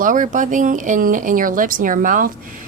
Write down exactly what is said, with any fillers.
lower buzzing in, in your lips and your mouth,